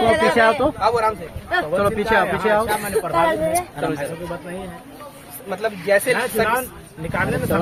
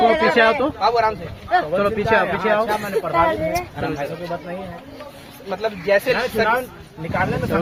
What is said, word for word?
पीछे आओ तो आओ आराम से, चलो पीछे आओ, पीछे आओ। मैंने प्रभावित है, ऐसा कोई बात नहीं है, मतलब जैसे निकालने में